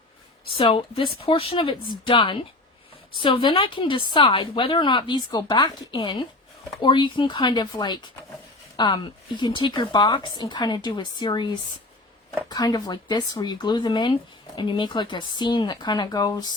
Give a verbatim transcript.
So this portion of it's done. So then I can decide whether or not these go back in, or you can kind of like, um, you can take your box and kind of do a series kind of like this where you glue them in and you make like a seam that kind of goes